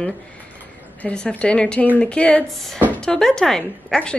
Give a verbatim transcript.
I just have to entertain the kids till bedtime. Actually,